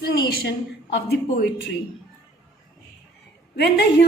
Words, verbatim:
explanation of the poetry. When the